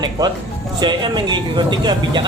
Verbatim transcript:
Nekot, saya mengikat ketika bijak